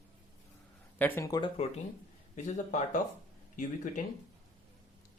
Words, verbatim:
Let's encode a protein which is a part of ubiquitin